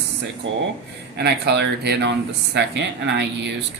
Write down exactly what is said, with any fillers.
sickle, and I colored it on the second, and I used